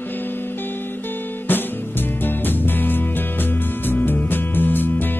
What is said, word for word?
(no speech)